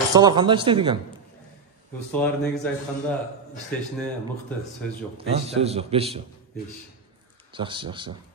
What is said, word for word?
Dostlar qanday işleydi ekan? Dostlar negiz aytganda işleshine mıқты söz yok. Ha, söz yok, beş yok. beş. Жақсы, жақсы.